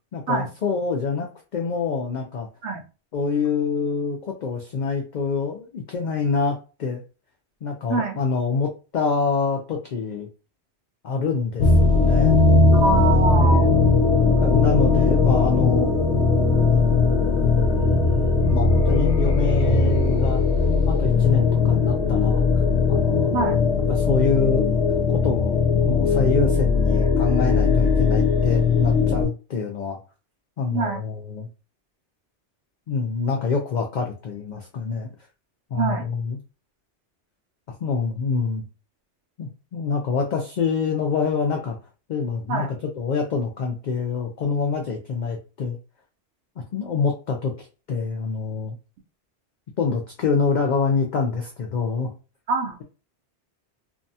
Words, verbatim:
なんかはい。そうじゃなくても、なんかはい。そういうことをしないといけないなって、なんかはい。あの思った時あるんですよね。えあーなので、まああの、まあ本当に嫁があといちねんとかになったら、あの、あ、はい。やっぱそういうことをもう最優先に考えないといけないってなっちゃうっていうのは、あはい。の、うん、なんかよくわかると言いますかね。あはい。の、あの、うん、なんか私の場合はなんか、例えばなんかはい。ちょっと親との関係をこのままじゃいけないってあ思った時って、あの、ほとんど地球の裏側にいたんですけど、あ、